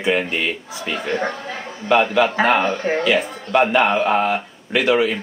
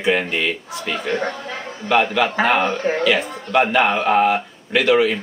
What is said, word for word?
friendly speaker. But but now, okay. yes, but now uh, little